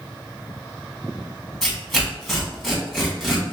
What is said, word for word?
(no speech)